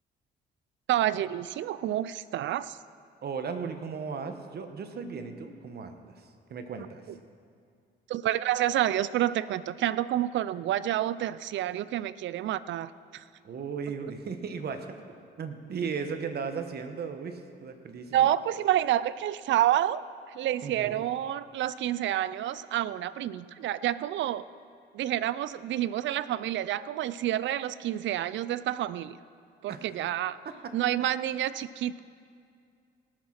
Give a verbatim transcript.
Caballerísimo, ¿cómo estás? Hola Juli, ¿cómo vas? Yo, yo estoy bien, ¿y tú? ¿Cómo andas? ¿Qué me cuentas? Súper gracias a Dios, pero te cuento que ando como con un guayabo terciario que me quiere matar. Uy, uy, y vaya. ¿Y eso que andabas haciendo? Uy, No, Julísimo. pues imagínate que el sábado le Ujú. hicieron los quince años a una primita, ya, ya como dijéramos, dijimos en la familia, ya como el cierre de los quince años de esta familia, porque ya no hay más niñas chiquitas.